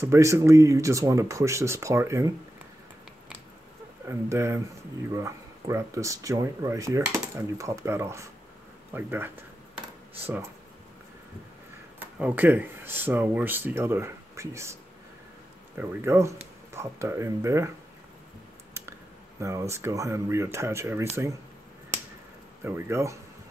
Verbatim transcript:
So basically you just want to push this part in, and then you uh, grab this joint right here and you pop that off like that. So okay, so where's the other piece? There we go, pop that in there. Now let's go ahead and reattach everything. There we go.